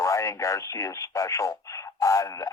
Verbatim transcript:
Ryan Garcia's special on